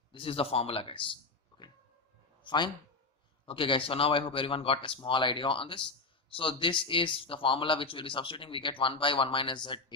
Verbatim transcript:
This is the formula, guys. Okay, fine. Okay, guys, so now I hope everyone got a small idea on this. So this is the formula which we'll be substituting. We get one by one minus z